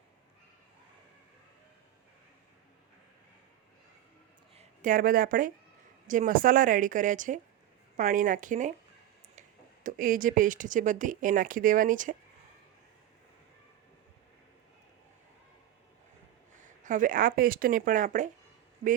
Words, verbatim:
ત્યારબાદ આપણે જે મસાલા રેડી કર્યા છે પાણી નાખીને, તો એ જે પેસ્ટ છે બધી એ નાખી દેવાની છે. હવે આ પેસ્ટને પણ આપણે બે